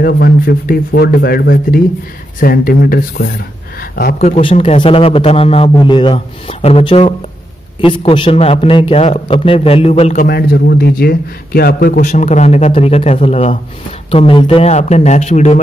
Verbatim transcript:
One fifty four divide by three centimetre square. आपको question कैसा लगा बताना ना भूलिएगा। और बच्चों इस क्वेश्चन में अपने क्या अपने वैल्यूएबल कमेंट जरूर दीजिए कि आपको क्वेश्चन कराने का तरीका कैसा लगा। तो मिलते हैं अपने नेक्स्ट वीडियो में।